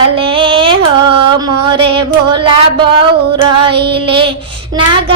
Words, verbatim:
ले हो मोरे भोला बौरइले ना